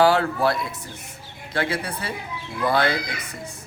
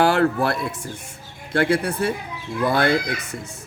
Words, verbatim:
Y access, क्या कहते हैं इसे, वाई एक्सेस।